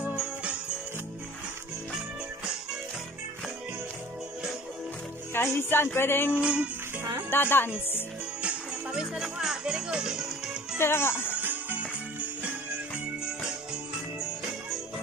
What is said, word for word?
Kahit saan pwedeng huh? dadance. Pabis na lang nga, very good. Tara nga.